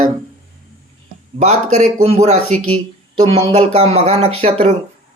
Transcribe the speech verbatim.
बात करें कुंभ राशि की तो मंगल का मघा नक्षत्र